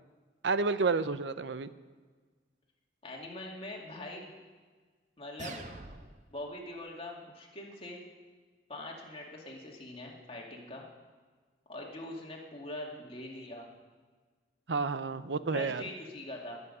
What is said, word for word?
Animal के बारे में सोच रहा था मैं भी। एनिमल में भाई, मतलब बॉबी देओल का मुश्किल से पांच मिनट का सही से सीन है फाइटिंग का, और जो उसने पूरा ले लिया, हाँ हाँ वो तो है यार। प्रेस्टीज उसी का था।